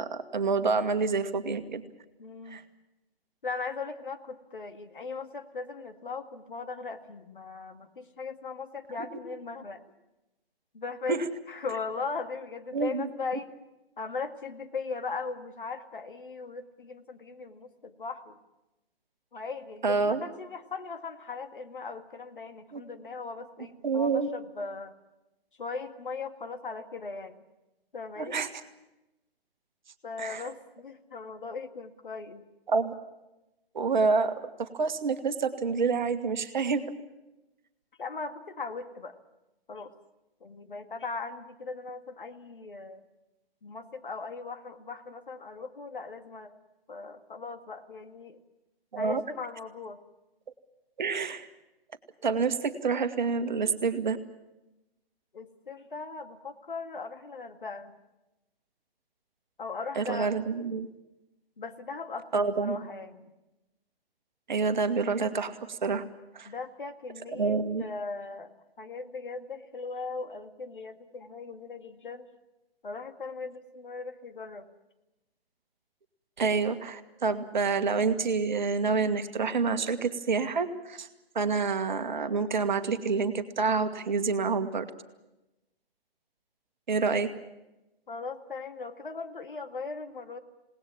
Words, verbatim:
الموضوع عمل لي زي فوبيا كده. مم. لا انا عايزه اقول لك ان انا كنت يعني اي مصيف لازم نطلعه كنت بقعد اغرق فيه، ما ما فيش حاجه اسمها مصيف يعدي من غير ما اغرق. فاهماني؟ والله العظيم بجد تلاقي ناس بقى ايه عماله تشد فيا بقى ومش عارفه ايه، وناس تيجي مثلا تجيبني من نص البحر وعادي يعني. بس ما اه كانش بيحصل لي مثلا حالات اغماء او الكلام ده يعني، الحمد لله. هو بس ايه كنت بقعد اشرب آه، شويه ميه وخلاص على كده يعني. فاهماني؟ فبس الموضوع ايه كان كويس. اه و... طب كويس انك لسه بتنزلي عادي مش خايفة. لا ما كنت اتعودت بقى خلاص، يعني بقيت ادعى عندي كده ان انا مثلا اي مصيف او اي بحر بحر مثلا اروحه لا لازم أ- خلاص بقى يعني عشت اه مع الموضوع. طب نفسك تروحي فين الصيف ده؟ الصيف ده بفكر اروح الغردقة او اروح دهب، الغردقة. بس دهب اكتر اه ده بصراحة يعني. ايوه ده بيقولوا لها تحفة بصراحة. ده فيها كمية اه آه، حاجات بجد حلوة وأماكن بجد سياحية جميلة جدا، فالواحد فعلا نفسه إن هو يروح يجرب. ايوه طب لو انتي ناوية انك تروحي مع شركة سياحة فانا ممكن ابعتلك اللينك بتاعها وتحجزي معاهم برضه، ايه رأيك؟ خلاص تمام، لو كده برضو ايه اغير المرة